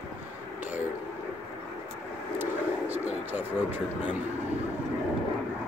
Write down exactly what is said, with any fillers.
Tired. It's been a tough road trip, man.